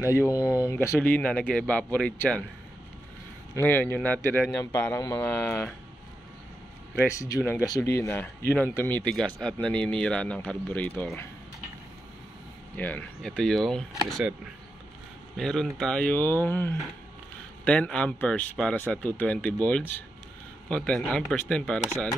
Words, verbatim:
na yung gasolina nag-evaporate yan. Ngayon yung natira niyan parang mga residue ng gasolina, yun ang tumitigas at naninira ng carburetor. Yan, ito yung reset. Meron tayong ten amperes para sa two twenty volts o ten amperes din para sa ano